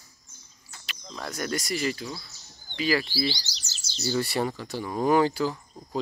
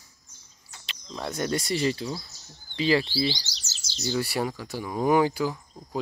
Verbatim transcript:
Mas é desse jeito, viu? Pia aqui de Luciano cantando muito. O